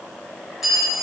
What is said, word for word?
(no speech)